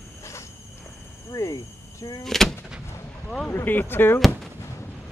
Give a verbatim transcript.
Three, two, oh. three, two.